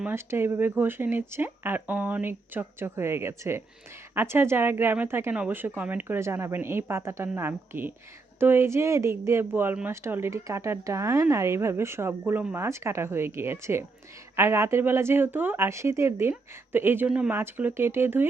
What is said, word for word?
মাছটা এইভাবে ঘষে নিচ্ছে আর অনেক চকচক হয়ে গেছে। আচ্ছা, যারা গ্রামে থাকেন অবশ্যই কমেন্ট করে জানাবেন এই পাতাটার নাম কি। তো এই যে এদিক দিয়ে বোয়াল মাছটা অলরেডি কাটা ডান, আর এইভাবে সবগুলো মাছ কাটা হয়ে গিয়েছে। আর রাতের বেলা যেহেতু আর শীতের দিন, তো এই জন্য মাছগুলো কেটে ধুয়ে